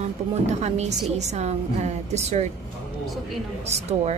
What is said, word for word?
Um, pumunta kami sa isang uh, dessert store.